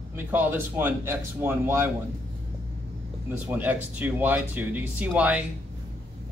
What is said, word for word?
Let me call this one x one, y one, and this one x two, y two. Do you see why